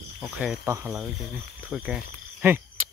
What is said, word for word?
ok to là cái thôi kè hey